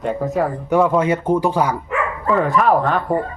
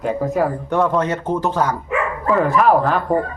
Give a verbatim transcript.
แปลกก็เชี่ยวแต่ว่าพอเฮ็ดคุตกสางเออเช่าหาคุ